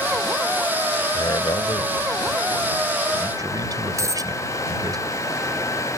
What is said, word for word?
Uh, that'll do. After a little affection. Good.